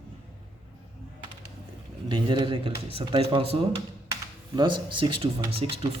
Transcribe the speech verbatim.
danger है करते सत्ताईस पाँच सौ plus six to five six to